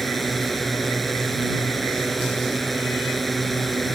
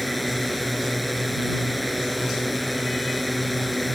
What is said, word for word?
(no speech)